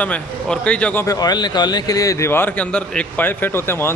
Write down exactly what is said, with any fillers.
में और कई जगहों पे ऑयल निकालने के लिए दीवार के अंदर एक पाइप फिट होते हैं, वहाँ